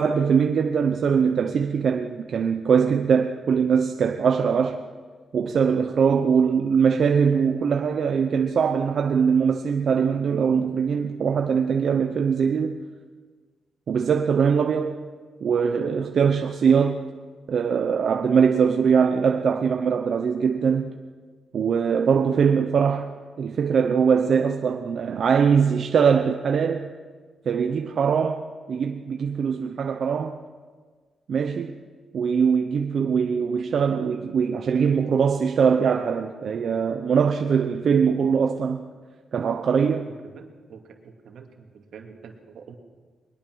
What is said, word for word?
بحب الفيلمين جدا بسبب ان التمثيل فيه كان كان كويس جدا، كل الناس كانت عشرة على عشرة، وبسبب الاخراج والمشاهد وكل حاجه يمكن صعب ان حد من الممثلين بتاع اليومين دول او المخرجين او حتى الانتاج يعمل فيلم زي ده، وبالذات ابراهيم الابيض واختيار الشخصيات. آه، عبد الملك زرزور يعني ابدع فيه محمود عبد العزيز جدا. وبرضه فيلم الفرح، الفكره اللي هو ازاي اصلا عايز يشتغل بالحلال فبيجيب حرام، بيجيب بيجيب فلوس من حاجه حرام ماشي، وي- ويجيب وي- ويشتغل وي- وي- عشان يجيب ميكروباص يشتغل فيه على الحلال. فهي مناقشه الفيلم كله اصلا كانت عبقريه. وكمان وك- وكمان كان بالفعل كان في عقد